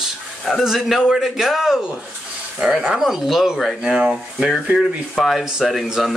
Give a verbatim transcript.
How does it know where to go? Alright, I'm on low right now. There appear to be five settings on